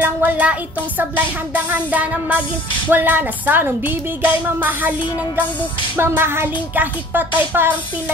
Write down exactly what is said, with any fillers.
Lang wala itong sablay, handang-handa na maging wala na sanang bibigay, mamahalin hanggang bu mamahalin kahit patay, parang pilay.